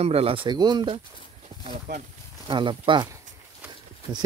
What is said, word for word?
Siembra la segunda a la par. A la par.